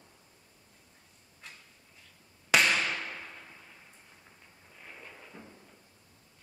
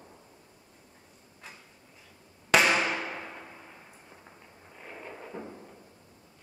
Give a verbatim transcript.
(no speech)